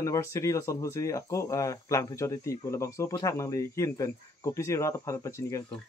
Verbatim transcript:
University ละสนหูซีอโกกลางทุจริตกูละบางโซ่ผู้ทักนังลีหินเป็นกบที่สิรัฐพันธ์ปัจจินิกันตัว